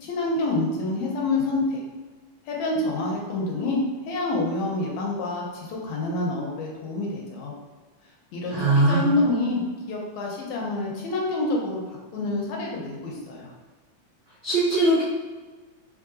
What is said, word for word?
친환경 인증 해산물 선택, 해변 정화 활동 등이 해양 오염 예방과 지속 가능한 어업에 도움이 되죠. 이런 소비자 아, 행동이 기업과 시장을 친환경적으로 바꾸는 사례를 내고 있어요. 실제로